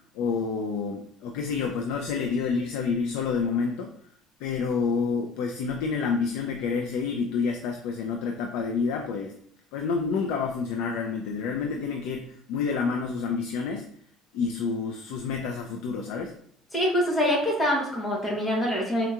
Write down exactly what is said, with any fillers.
o, o qué sé yo, pues no se le dio el irse a vivir solo de momento, pero pues si no tiene la ambición de querer seguir y tú ya estás pues en otra etapa de vida, pues, pues no, nunca va a funcionar realmente. Realmente tienen que ir muy de la mano sus ambiciones y sus, sus metas a futuro, ¿sabes? Sí, pues, o sea, ya que estábamos como terminando la relación